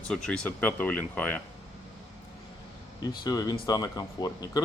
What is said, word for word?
п'ятсот шістдесят п'ятого Лінхая. І все, він стане комфортніше.